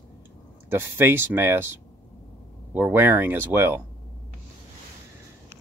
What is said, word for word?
the face mask we're wearing as well.